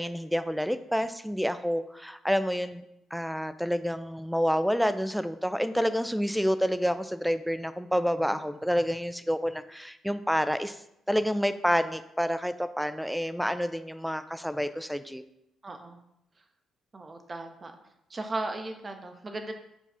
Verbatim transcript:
'Yan hindi ako laligpas, hindi ako alam mo 'yun, ah, talagang mawawala dun sa ruta ko and talagang sumisigaw talaga ako sa driver na kung pababa ako talagang yung sigaw ko na yung para is talagang may panic para kahit papaano, eh, maano din yung mga kasabay ko sa jeep. Oo, oo tama. Tsaka ayun nga 'no, maganda